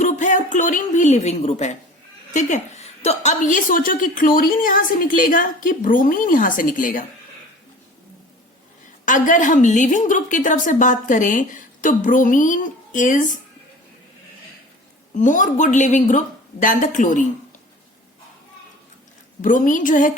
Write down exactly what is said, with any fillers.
Group है और chlorine भी लिविंग ग्रुप है, ठीक है। तो अब ये सोचो कि क्लोरीन यहां से निकलेगा कि ब्रोमीन यहां से निकलेगा। अगर हम लिविंग ग्रुप की तरफ से बात करें तो bromine is more good leaving group then the chlorine. Bromine जो है